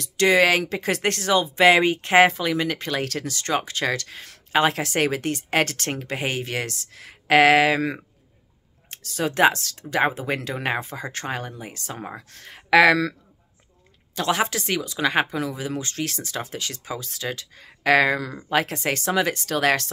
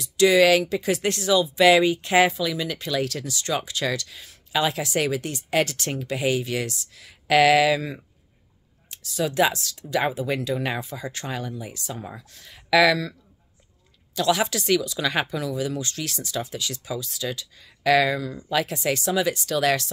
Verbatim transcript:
doing, because this is all very carefully manipulated and structured, like I say, with these editing behaviours. Um, so that's out the window now for her trial in late summer. Um, I'll have to see what's going to happen over the most recent stuff that she's posted. Um, like I say, some of it's still there.